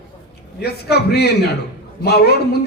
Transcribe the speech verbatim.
ఇసుక ఫ్రీ అన్నాడు మా ఓడు ముందు